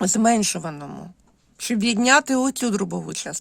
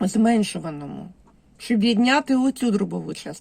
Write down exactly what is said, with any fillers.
зменшуваному, щоб відняти оцю дробову частину.